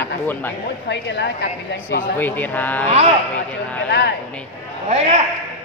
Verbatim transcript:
buôn mà xì quỳ thiệt hai quỳ thiệt hai này